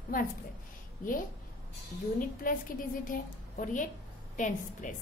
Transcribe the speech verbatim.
Ones place. ये unit place की digit है और ये टेंस प्लेस